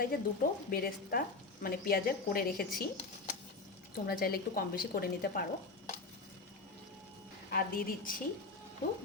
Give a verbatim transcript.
এই যে দুটো বেরেস্তা মানে পেঁয়াজের করে রেখেছি, তোমরা চাইলে একটু কম বেশি করে নিতে পারো। আর দিয়ে দিচ্ছি একটু